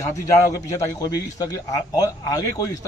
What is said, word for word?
हाथी जा रहा होगा पीछे, ताकि कोई भी इस तरह की और आगे कोई इस तरह